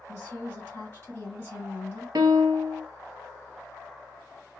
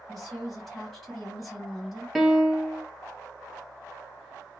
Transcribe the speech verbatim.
Monsieur is attached to the embassy in London?